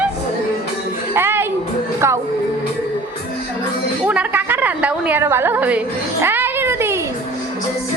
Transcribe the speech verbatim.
এই কাউ উনার কাকার রান্দা উনি আরো ভালো হবে। এই রুদি